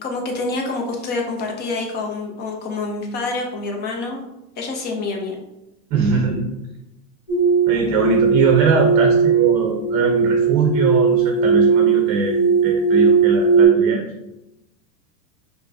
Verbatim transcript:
Como que tenía como custodia compartida ahí con, o como mis padres o con mi hermano. Ella sí es mía, mía. Oye, qué bonito. ¿Y dónde la adoptaste? ¿O algún refugio? No sé, tal vez un amigo te, te, te dijo que la, la tuvieras.